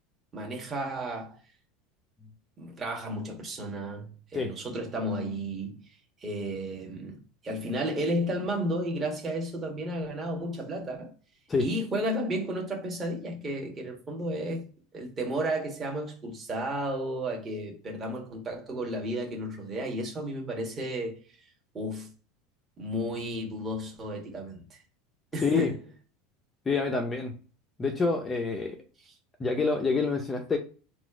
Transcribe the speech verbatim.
maneja, trabaja mucha persona, eh, Sí, nosotros estamos ahí, eh, y al final él está al mando y gracias a eso también ha ganado mucha plata sí, y juega también con nuestras pesadillas, que, que en el fondo es el temor a que seamos expulsados, a que perdamos el contacto con la vida que nos rodea y eso a mí me parece, uf, muy dudoso éticamente. sí, sí, a mí también. De hecho, eh, ya que lo, ya que lo mencionaste,